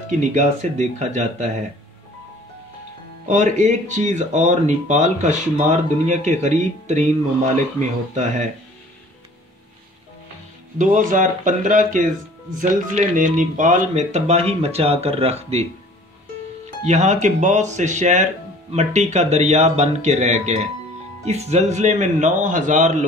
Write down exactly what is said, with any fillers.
की निगाह से देखा जाता है। और एक चीज और, नेपाल का शुमार दुनिया के गरीब तरीन ममालिक में होता है। दो हज़ार पंद्रह के ज़ल्ज़ले ने नेपाल में तबाही मचा कर रख दी। यहाँ के बहुत से शहर मट्टी का दरिया बन के रह गए। इस ज़ल्ज़ले में नौ हजार